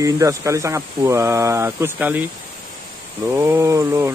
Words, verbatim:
Indah sekali, sangat bagus sekali. Loh, loh.